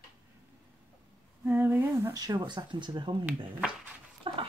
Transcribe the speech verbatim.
There we go. Not sure what's happened to the hummingbird. Ah.